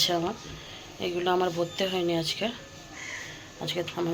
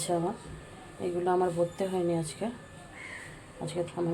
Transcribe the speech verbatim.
যেমন এগুলো আমার ভরতে হয়নি আজকে আজকে আমার